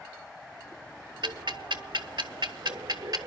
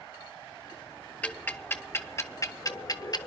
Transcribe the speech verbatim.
(no speech)